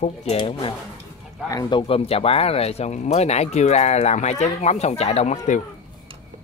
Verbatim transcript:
Phúc về đúng không? Ăn tô cơm chà bá rồi xong mới nãy kêu ra làm hai chén nước mắm xong chạy đông mất tiêu.